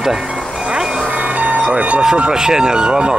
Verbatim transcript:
Да. Ой, прошу прощения, звонок.